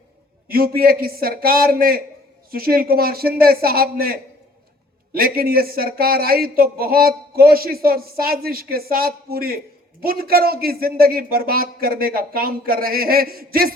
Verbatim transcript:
UPA की सरकार ने, सुशील कुमार शिंदे साहब ने, लेकिन ये सरकार आई तो बहुत कोशिश और साजिश के साथ पूरी बुनकरों की जिंदगी बर्बाद करने का काम कर रहे हैं। जिस